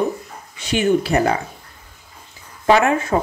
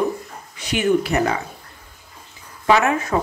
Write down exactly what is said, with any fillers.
সিঁদুর খেলা। পাড়ার